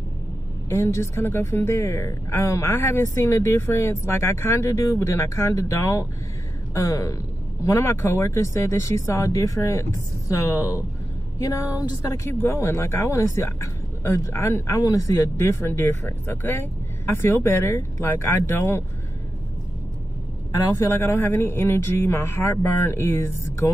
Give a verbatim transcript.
and just kind of go from there. Um, I haven't seen a difference. Like, I kind of do, but then I kind of don't. Um, one of my coworkers said that she saw a difference. So, you know, I'm just gonna keep going. Like, I want to see, a, a, I, I want to see a different difference. Okay, I feel better. Like, I don't, I don't feel like I don't have any energy. My heartburn is going.